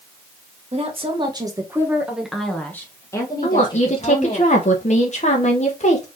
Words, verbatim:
Without so much as the quiver of an eyelash, Anthony I want you to take a drive with me and try my new faith